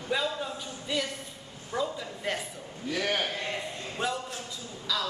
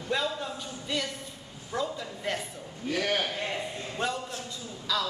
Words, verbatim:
Welcome to this broken vessel. Yeah. Welcome to our